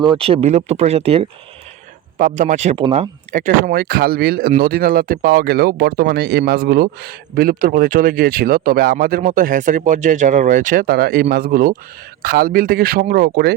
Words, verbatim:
হচ্ছে বিলুপ্ত প্রজাতির পাবদা মাছের পোনা। একটা সময় খাল বিল নদী নালাতে পাওয়া গেলেও বর্তমানে এই মাছগুলো বিলুপ্তর পথে চলে গিয়েছিল। তবে আমাদের মতো হ্যাচারি পর্যায়ে যারা রয়েছে তারা এই মাছগুলো খাল বিল থেকে সংগ্রহ করে